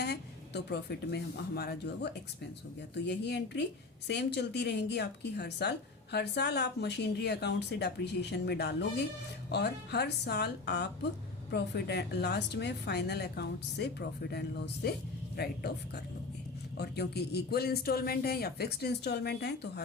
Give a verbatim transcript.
है तो प्रॉफिट में हम हमारा जो है वो एक्सपेंस हो गया। तो यही एंट्री सेम चलती रहेंगी आपकी हर साल। हर साल आप मशीनरी अकाउंट से डेप्रिसिएशन में डालोगे और हर साल आप प्रॉफिट एंड लास्ट में फाइनल अकाउंट से प्रॉफिट एंड लॉस से राइट ऑफ कर लोगे। और क्योंकि इक्वल इंस्टॉलमेंट है या फिक्स्ड इंस्टॉलमेंट है तो हर